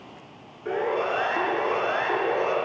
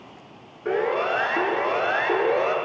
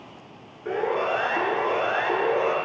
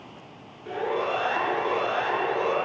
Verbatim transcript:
(no speech)